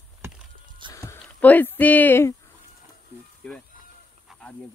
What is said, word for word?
Pues sí.